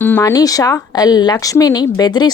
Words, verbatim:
మనీషా లక్ష్మిని బెదిరి